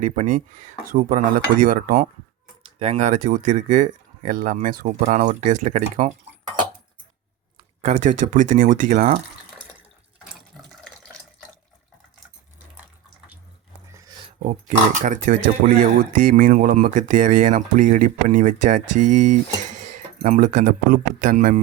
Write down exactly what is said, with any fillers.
Ready பண்ணி சூப்பராக நல்லா கொதி வரட்டும். தேங்காய் அரைச்சி ஊற்றிருக்கு, எல்லாமே சூப்பரான ஒரு டேஸ்ட்டில் கிடைக்கும். கரைச்சி வச்ச புளி தண்ணியை ஊற்றிக்கலாம். ஓகே, கரைச்சி வச்ச புளியை ஊற்றி மீன் குழம்புக்கு தேவையான புளி ரெடி பண்ணி வச்சாச்சு. நம்மளுக்கு அந்த புளிப்புத்தன்மை